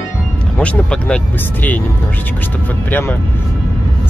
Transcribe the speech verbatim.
А можно погнать быстрее немножечко, чтобы вот прямо